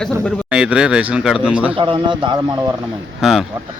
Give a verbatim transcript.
ಸ್ನೇಹಿತರೆ ration card ನಮ್ಮದು ಧಾರವಾಡ ಮಾಡೋರು ನಮಗೆ ಹಾಂ ಒಟ್ಟು